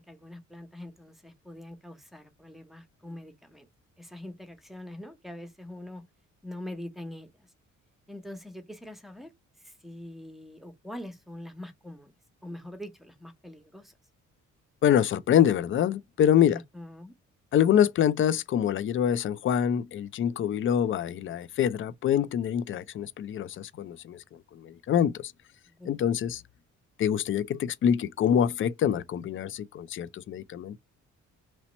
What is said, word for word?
que algunas plantas entonces podían causar problemas con medicamentos. Esas interacciones, ¿no? Que a veces uno no medita en ellas. Entonces yo quisiera saber si o cuáles son las más comunes, o mejor dicho, las más peligrosas. Bueno, sorprende, ¿verdad? Pero mira, Ujú. algunas plantas como la hierba de San Juan, el ginkgo biloba y la efedra pueden tener interacciones peligrosas cuando se mezclan con medicamentos. Entonces, ¿te gustaría que te explique cómo afectan al combinarse con ciertos medicamentos?